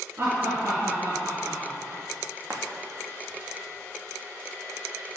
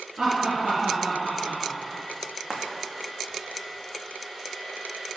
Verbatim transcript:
(no speech)